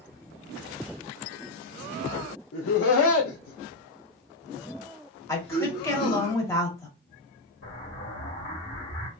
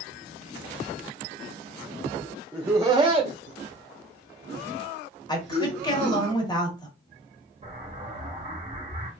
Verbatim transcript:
I couldn't get along without them.